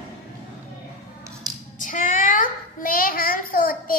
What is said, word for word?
छाँव में हम सोते